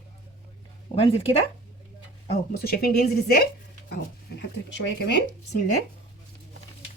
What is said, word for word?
وبنزل كده اهو. بصوا شايفين بينزل ازاي اهو. هنحط شويه كمان. بسم الله.